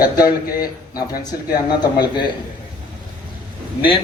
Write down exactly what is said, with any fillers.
పెద్దోళ్ళకి, నా ఫ్రెండ్స్కి, అన్న తమ్ముళ్ళకి నేను